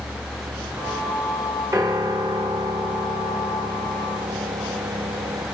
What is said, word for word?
(no speech)